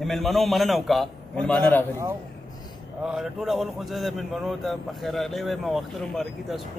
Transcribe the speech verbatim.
ملمنو مننه وکا ملمانه راغلي ټول اول خو زه د ملمنو ته په خیر راغلی وایم او اختر مبارکي تاسو